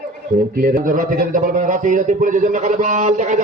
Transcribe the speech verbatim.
রাতে খেলতে পারবে রাতে রাতে পড়ে যে জন্য বল দেখা